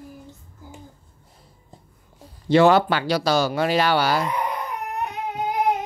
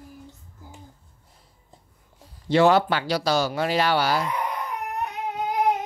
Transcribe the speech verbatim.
Vô ấp mặt vô tường con đi đâu ạ? À?